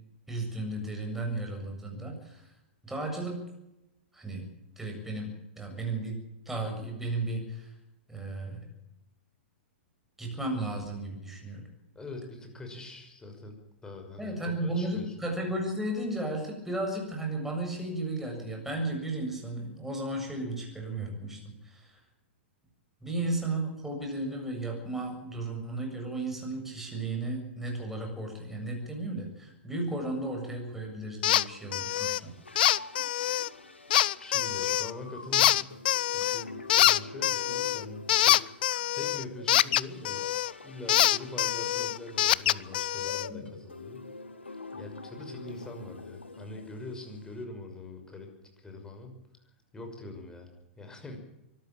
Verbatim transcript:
yüzdüğünde, derinden yaraladığında dağcılık hani direkt benim ya benim bir dağ benim bir e, gitmem lazım gibi düşünüyorum. Evet, bir tık kaçış zaten dağdan Evet hani toprağa bunları çıkıyorsun. kategorize edince artık birazcık da hani bana şey gibi geldi ya, bence bir insanın o zaman şöyle bir çıkarım yapmıştım. Bir insanın hobilerini ve yapma durumuna göre o insanın kişiliğini net olarak ortaya, yani net demeyeyim de büyük oranda ortaya koyabiliriz diye bir şey oluşmuştu. Şimdi bana katılır mısın? Çünkü e, şöyle düşün, sen tek mi yapıyorsun bilmiyorum da illa ki grup arkadaşlarıyla görüyorum, başkalarına da katılıyor. Yani türlü türlü insan var ya. Hani görüyorsun, görüyorum orada o garip tipleri falan. Yok diyordum ya. Yani